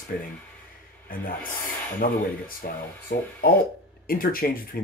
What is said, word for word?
spinning, and that's another way to get style. So I'll interchange between